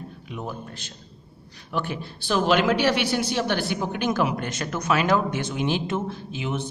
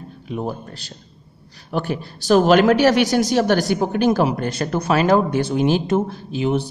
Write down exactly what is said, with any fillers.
lower pressure. Okay, so volumetric efficiency of the reciprocating compressor, to find out this we need to use